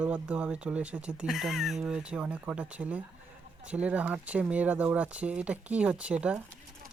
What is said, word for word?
দলবদ্ধভাবে চলে এসেছে। তিনটা মেয়ে রয়েছে, অনেক কটা ছেলে, ছেলেরা হাঁটছে, মেয়েরা দৌড়াচ্ছে। এটা কি হচ্ছে? এটা